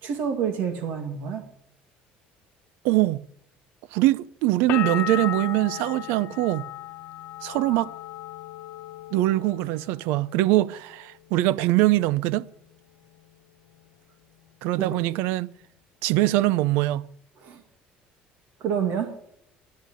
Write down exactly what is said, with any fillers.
추석을 제일 좋아하는 거야? 어, 우리, 우리는 명절에 모이면 싸우지 않고 서로 막 놀고 그래서 좋아. 그리고 우리가 백 명이 넘거든? 그러다 그러, 보니까는 집에서는 못 모여. 그러면?